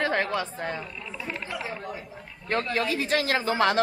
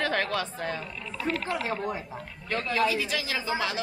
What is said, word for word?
데리고 왔어요. 여기, 여기 디자인이랑 너무 안 어울려.